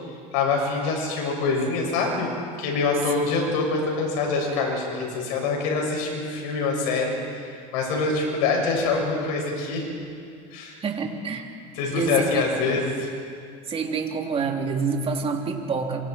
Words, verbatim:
Estava a fim de assistir uma coisinha, sabe? Fiquei meio à toa o dia todo, mas tô cansado de ficar mexendo em rede social. Tava querendo assistir um filme ou uma série, mas tô na dificuldade de achar alguma coisa aqui. Não sei se você é Eu assim às sei, vezes. sei bem como é, amiga. Às vezes eu faço uma pipoca